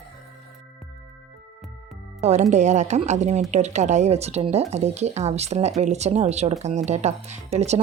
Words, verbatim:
തോരൻ തയ്യാറാക്കാം. അതിന് വേണ്ടിയിട്ട് ഒരു കടായി വെച്ചിട്ടുണ്ട്. അതിലേക്ക് ആവശ്യത്തിനുള്ള വെളിച്ചെണ്ണ ഒഴിച്ചു കൊടുക്കുന്നുണ്ട് കേട്ടോ. വെളിച്ചെണ്ണ